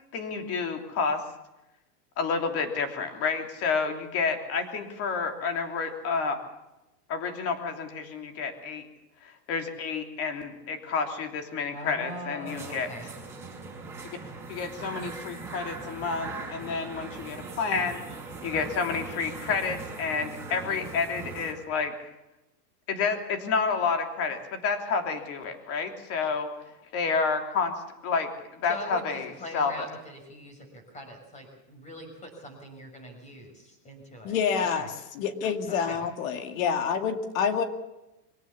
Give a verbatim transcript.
thing you do costs a little bit different, right? So you get, I think for an uh, original presentation, you get eight. There's eight, and it costs you this many credits, and you get you get, you get so many free credits a month. And then once you get a plan, you get so many free credits, and every edit is like it does, it's not a lot of credits, but that's how they do it, right? So they are constant, like that's so how they sell it. If you use up your credits, like really put something you're going to use into it. Yes, yeah, exactly. Yeah, I would, I would